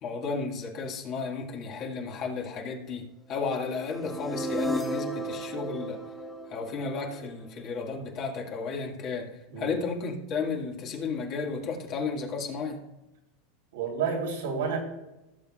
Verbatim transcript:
موضوع إن الذكاء الصناعي ممكن يحل محل الحاجات دي أو على الأقل خالص يقلل نسبة الشغل أو فيما بعد في, ال... في الإيرادات بتاعتك أو أيا كان. هل أنت ممكن تعمل تسيب المجال وتروح تتعلم ذكاء صناعي؟ والله بص، هو انا